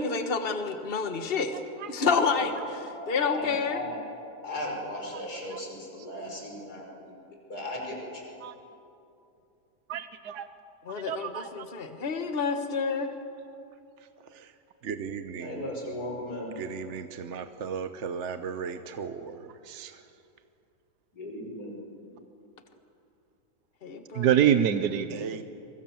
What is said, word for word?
Niggas ain't tell Melanie, Melanie shit. So, like, they don't care. I haven't watched that show since the last season, but I get what you mean. Well, that's what I'm saying. Hey, Lester. Good evening. Hey, Lester, welcome in. Good evening to my fellow collaborators. Good evening. Hey, good evening. Good evening. Hey.